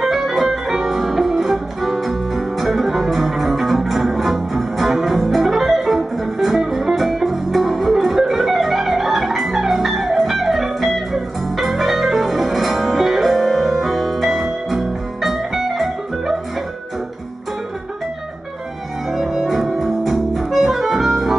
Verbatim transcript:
(no speech)